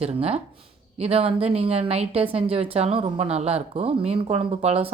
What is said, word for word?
வச்சுருங்க. இதை வந்து நீங்கள் நைட்டே செஞ்சு வச்சாலும் ரொம்ப நல்லாயிருக்கும். மீன் குழம்பு பழசு